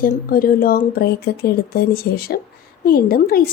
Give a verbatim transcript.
ഒരു ലോങ് ബ്രേക്കൊക്കെ എടുത്തതിന് ശേഷം വീണ്ടും റീസ്റ്റാർട്ട്